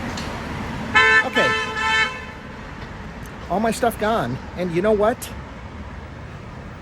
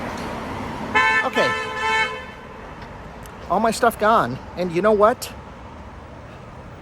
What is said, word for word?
Okay. All my stuff gone. And you know what?